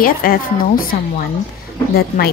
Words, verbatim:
B F F knows someone that might